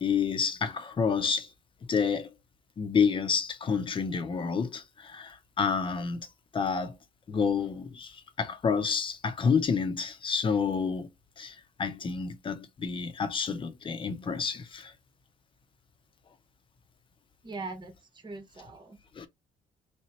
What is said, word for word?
is across the biggest country in the world, and that goes across a continent. So I think that'd be absolutely impressive. Yeah, that's true. So